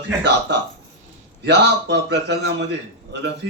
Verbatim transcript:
रफी दाता या प्रकरणामध्ये रफी